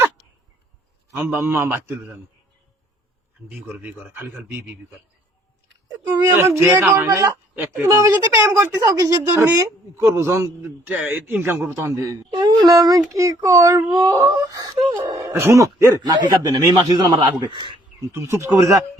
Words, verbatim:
মা বাচ্চা জানি বি করে বি করে খালি খালি বি বি বি করে তুমি আমার বিয়ে করবে না তুমি যদি প্রেম করতে চাও কিসের জন্য করব যখন ইনকাম করব তখন এখন আমি কি করব শুনো এর নাকি কাটবে না এই মাসে যেন আমার রাগ উঠে তুমি চুপ করে যা